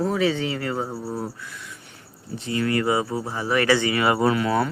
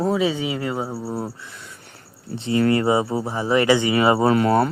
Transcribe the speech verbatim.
ওরে জিমি বাবু, জিমি বাবু ভালো। এটা জিমি বাবুর মম।